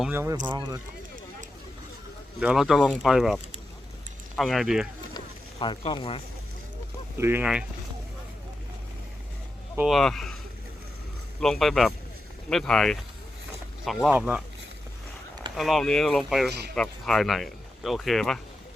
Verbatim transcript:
ผมยังไม่พร้อมเลยเดี๋ยวเราจะลงไปแบบเอาไงดีถ่ายกล้องไหมหรือยังไงเพราะว่าลงไปแบบไม่ถ่ายสองรอบแล้วถ้ารอบนี้ลงไปแบบถ่ายไหนจะโอเคปะ